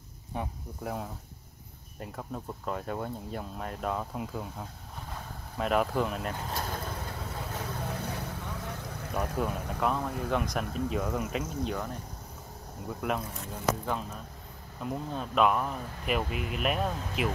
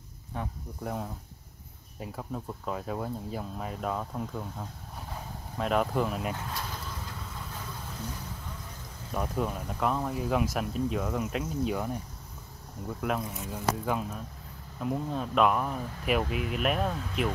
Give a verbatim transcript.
không vượt lên mà đỉnh cấp nó vượt trội so với những dòng máy đỏ thông thường không. Máy đỏ thường này nè, đỏ thường là nó có mấy cái gân xanh chính giữa, gân trắng chính giữa này. Vượt lông là cái gân nó nó muốn đỏ theo cái, cái lé chiều